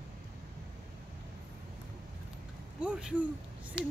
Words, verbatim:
Bonjour, c'est